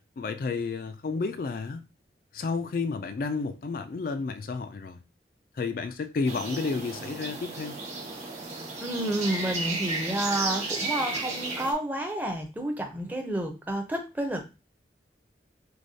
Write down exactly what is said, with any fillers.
Vậy thì, ờ, không biết là á, sau khi mà bạn đăng một tấm ảnh lên mạng xã hội rồi, thì bạn sẽ kỳ vọng cái điều gì xảy ra tiếp theo? Ừm, mình thì, ơ, cũng, ơ, không có quá là chú trọng cái lượt, ơ, thích với lượt